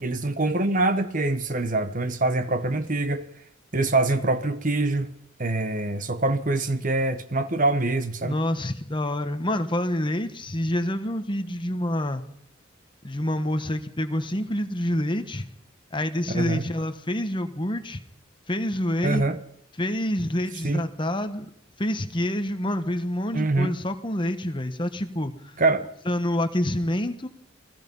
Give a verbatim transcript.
Eles não compram nada que é industrializado. Então, eles fazem a própria manteiga, eles fazem o próprio queijo, é, só comem coisa assim que é, tipo, natural mesmo, sabe? Nossa, que da hora. Mano, falando em leite, esses dias eu vi um vídeo de uma, de uma moça que pegou cinco litros de leite, aí desse Aham, leite ela fez iogurte, fez whey, aham, fez leite sim. hidratado, fez queijo, mano, fez um monte de coisa Uhum. só com leite, velho. Só, tipo, Cara, usando o aquecimento